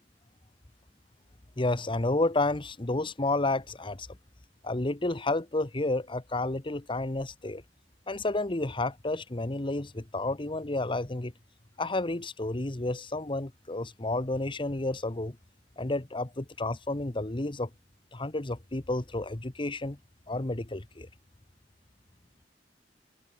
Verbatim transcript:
Yes, and over time, s- those small acts adds up. A little help here, a ki- little kindness there, and suddenly you have touched many lives without even realizing it. I have read stories where someone a small donation years ago ended up with transforming the lives of hundreds of people through education or medical care.